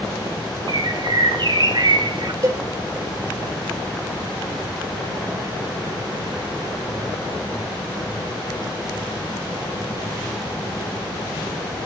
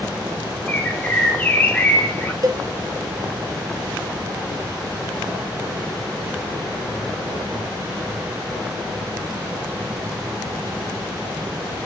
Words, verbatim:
(no speech)